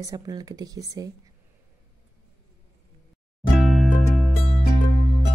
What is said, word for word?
আপোনালোকে দেখিছে।